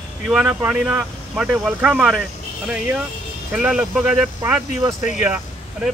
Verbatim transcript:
પીવાના પાણીના માટે વલખા મારે અને અહીંયા છેલ્લા લગભગ આજે પાંચ દિવસ થઈ ગયા અને